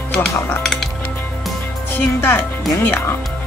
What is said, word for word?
做好了，清淡营养。